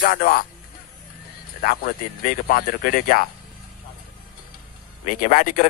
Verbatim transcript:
ගන්නවා. දකුණතින් වේග පාන්දර ක්‍රීඩකයා වේගය වැඩි කර